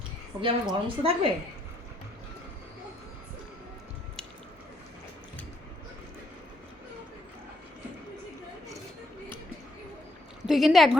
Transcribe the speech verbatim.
ওকে আমার ঘর মুছতে থাকবে? তুই কিন্তু এক